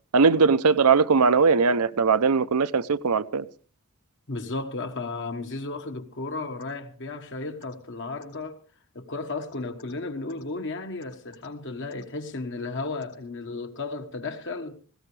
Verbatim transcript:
هنقدر نسيطر عليكم معنويا، يعني احنا بعدين ما كناش هنسيبكم على الفاس. بالظبط بقى، فمزيزو واخد الكورة ورايح بيها وشايطها في العارضة. الكورة خلاص كنا كلنا بنقول جون يعني، بس الحمد لله تحس إن الهوا إن القدر تدخل